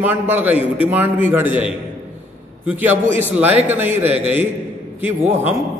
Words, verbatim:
demand बढ़ गई, demand भी घट जाएगी, क्योंकि अब वो इस लायक नहीं रह गई कि वो हम